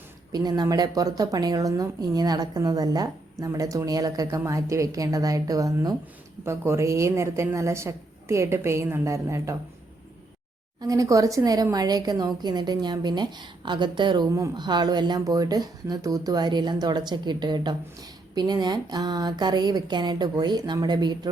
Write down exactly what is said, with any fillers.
പിന്നെ നമ്മുടെ പുറത്തെ പണികളൊന്നും ഇനി നടക്കുന്നതല്ല. നമ്മുടെ തുണികളൊക്കെ മാറ്റി വെക്കേണ്ടതായിട്ട് വന്നു. അപ്പോൾ കുറേ നേരത്തിന് നല്ല ശക്തിയായിട്ട് പെയ്യുന്നുണ്ടായിരുന്നു കേട്ടോ. അങ്ങനെ കുറച്ച് നേരം മഴയൊക്കെ നോക്കി നിന്നിട്ട് ഞാൻ പിന്നെ അകത്തെ റൂമും ഹാളും എല്ലാം പോയിട്ട് ഒന്ന് തൂത്തുവാരിയെല്ലാം തുടച്ചൊക്കെ ഇട്ട് കേട്ടോ. പിന്നെ ഞാൻ കറി വെക്കാനായിട്ട് പോയി. നമ്മുടെ ബീട്രൂട്ട്